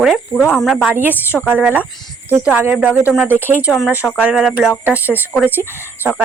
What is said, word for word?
করে পুরো আমরা বাড়ি এসেছি সকালবেলা, যেহেতু আগের ব্লগে তোমরা দেখেইছো আমরা সকালবেলা ব্লগটা শেষ করেছি। সকাল